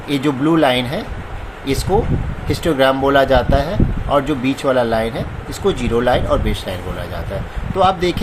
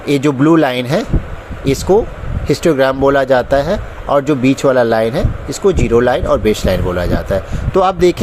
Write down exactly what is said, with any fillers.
ये जो blue line है इसको हिस्टोग्राम बोला जाता है और जो बीच वाला लाइन है इसको जीरो लाइन और बेस लाइन बोला जाता है। तो आप देखें